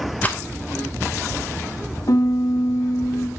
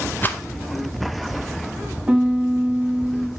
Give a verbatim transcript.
(no speech)